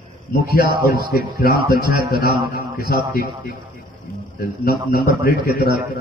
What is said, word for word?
मुखिया और उसके ग्राम पंचायत का नाम के साथ एक नंबर प्लेट की तरह